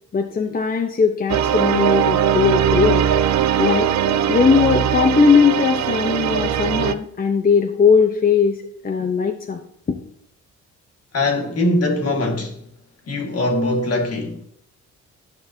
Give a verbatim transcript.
But sometimes you catch the mood of real praise. Like when you compliment uh, some, someone and their whole face uh, lights up. And in that moment, you are both lucky